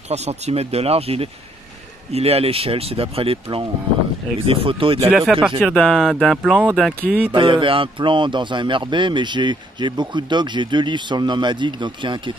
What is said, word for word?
trois centimètres de large, il est, il est à l'échelle, c'est d'après les plans euh, et des photos et de la. Tu l'as fait à partir d'un plan, d'un kit? Bah, euh... Il y avait un plan dans un M R B, mais j'ai beaucoup de docs, j'ai deux livres sur le nomadique, donc il y a un qui est